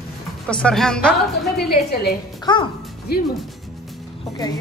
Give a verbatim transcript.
तो सर है अंदर, तुम्हें भी ले चले। कहाँ? जिम। ओके।